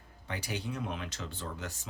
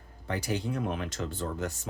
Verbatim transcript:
By taking a moment to absorb this small